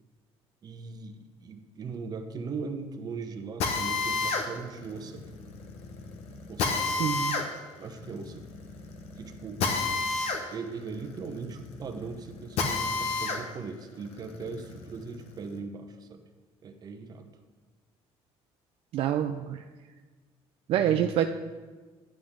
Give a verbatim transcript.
E, e, e num lugar que não é muito longe de lá, também tem uma de onça. Onça. Acho que é onça. Que tipo, ele, ele é literalmente o padrão que você pensa no castelo japonês. Ele tem até a estruturazinha de pedra embaixo, sabe? É, é irado. Da hora. Véi, a gente vai